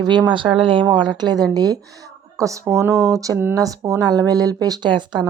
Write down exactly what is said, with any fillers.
ఇవి మసాలాలు ఏమి వాడట్లేదండి. ఒక స్పూను చిన్న స్పూన్ అల్లం వెల్లుల్లి పేస్ట్ వేస్తాను.